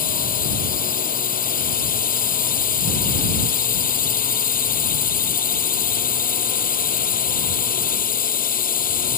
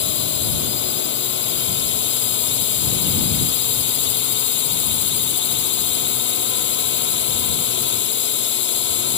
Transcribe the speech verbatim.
(no speech)